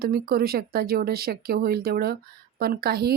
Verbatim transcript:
तुम्ही करू शकता जेवढं शक्य होईल तेवढं, पण काही